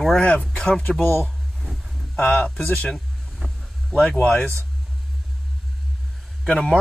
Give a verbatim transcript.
Where I have comfortable uh, position leg wise, gonna mark